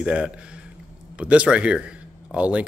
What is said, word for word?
that. But this right here, I'll link